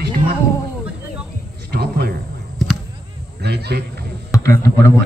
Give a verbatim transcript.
Stopper. Right back.